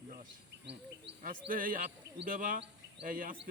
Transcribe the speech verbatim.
দশ হুম আস্তে এই হাত উঠাবা এই আস্তে